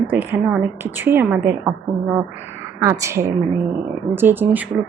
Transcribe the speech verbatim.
তো এখানে অনেক কিছুই আমাদের অপূর্ণ আছে, মানে যে জিনিসগুলো